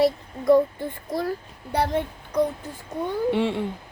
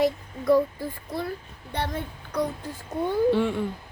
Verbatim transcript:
Go to school? Damit go to school? Mm-mm.